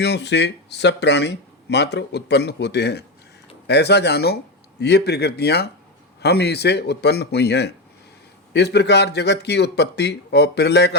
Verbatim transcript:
से सब प्राणी मात्र उत्पन्न होते हैं। ऐसा जानो ये प्रकृतियाँ हम ही से उत्पन्न हुई हैं। इस प्रकार जगत की उत्पत्ति और प्रलय का